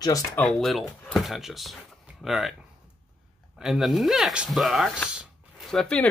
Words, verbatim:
just a little pretentious. All right. And the next box, so that Phoenix